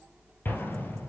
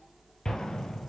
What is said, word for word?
(no speech)